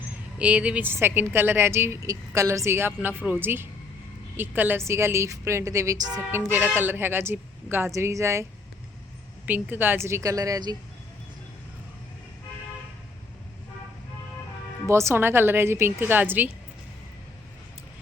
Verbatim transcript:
ਇਹਦੇ ਵਿੱਚ second colour ਹੈ ਜੀ, ਇੱਕ ਕਲਰ ਸੀਗਾ ਆਪਣਾ ਫਰੋਜੀ, ਇੱਕ ਕਲਰ ਸੀਗਾ ਲੀਫ ਪ੍ਰਿੰਟ ਦੇ ਵਿੱਚ। ਸੈਕਿੰਡ ਜਿਹੜਾ ਕਲਰ ਹੈਗਾ ਜੀ ਗਾਜਰੀ ਜਾਏ, ਪਿੰਕ ਗਾਜਰੀ ਕਲਰ ਹੈ ਜੀ, बहुत सोहना कलर है जी पिंक गाजरी।